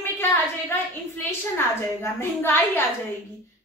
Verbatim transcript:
में क्या आ जाएगा, इन्फ्लेशन आ जाएगा, महंगाई आ जाएगी।